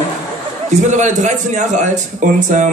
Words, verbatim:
Die ist mittlerweile dreizehn Jahre alt und ähm,